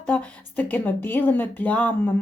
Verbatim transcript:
з такими білими плямами.